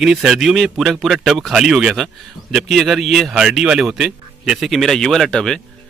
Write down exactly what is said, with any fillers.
लेकिन सर्दियों में पूरा पूरा टब खाली हो गया था, जबकि अगर ये हार्डी वाले होते, जैसे कि मेरा ये वाला टब है,